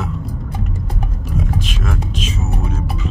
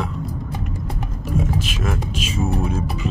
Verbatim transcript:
Chat,